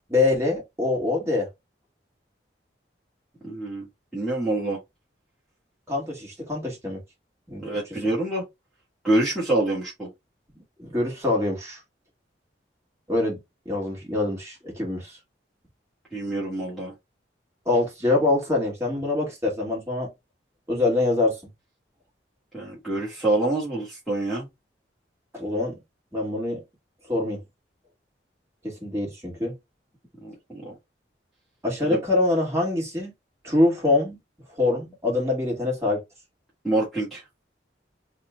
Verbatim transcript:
B L O O D. Hmm, bilmiyorum valla. Kan taşı işte, kan taşı demek. Evet Türkçesi. Biliyorum da. Görüş mü sağlıyormuş bu? Görüş sağlıyormuş. Öyle yazmış, yazmış ekibimiz. Bilmiyorum valla. altı cevap altı saniyeymiş. Sen buna bak istersen. Bana sonra özelden yazarsın. Yani görüş sağlamaz Bluestone ya. O zaman ben bunu sormayayım. Kesin değil çünkü. Allah. Aşağıdaki kavramların hangisi true form form adına bir yeteneğe sahiptir? Morphing.